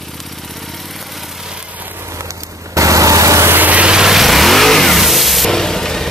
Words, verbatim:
(no speech)